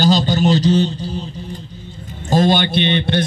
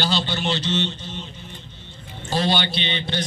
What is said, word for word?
यहाँ पर मौजूद ओवा के